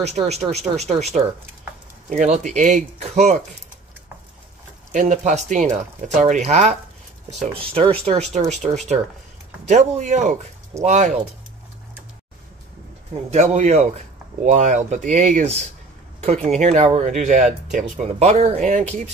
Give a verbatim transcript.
Stir, stir, stir, stir, stir. You're going to let the egg cook in the pastina. It's already hot, so stir, stir, stir, stir, stir. Double yolk, wild. Double yolk, wild. But the egg is cooking in here. Now what we're going to do is add a tablespoon of butter and keep